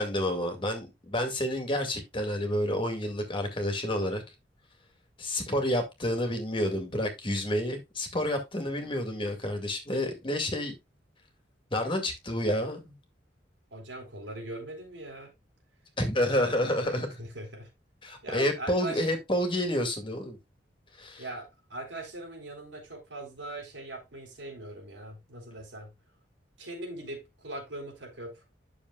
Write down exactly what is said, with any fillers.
Efendim ama ben ben senin gerçekten hani böyle on yıllık arkadaşın olarak spor yaptığını bilmiyordum. Bırak yüzmeyi. Spor yaptığını bilmiyordum ya kardeşim. Ne, ne şey nereden çıktı bu ya? Hocam kolları görmedin mi ya? Ya Hep bol, arkadaş hep bol giyiniyorsun oğlum. ya arkadaşlarımın yanında çok fazla şey yapmayı sevmiyorum ya. Nasıl desem? Kendim gidip kulaklığımı takıp